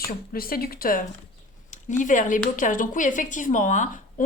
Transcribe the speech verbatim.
Le séducteur. L'hiver, les blocages. Donc oui, effectivement, hein, on